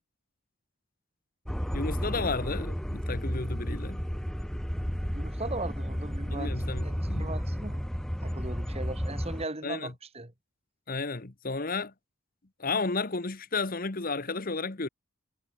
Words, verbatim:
Yunus'ta da vardı. Takılıyordu biriyle. Yunus'ta da vardı. Bilmiyorum sen. Mühendisine takılıyordu bir şeyler. En son geldiğinde Aynen. anlatmıştı ya. Aynen. Sonra Aa, onlar konuşmuşlar, sonra kız arkadaş olarak görüyor.